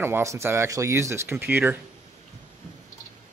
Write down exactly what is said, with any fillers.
been a while since I've actually used this computer.